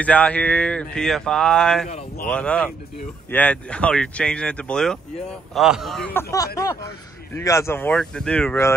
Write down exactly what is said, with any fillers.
He's out here, man, P F I. Got a lot what up? To do. Yeah. Oh, you're changing it to blue? Yeah. Oh. You got some work to do, brother.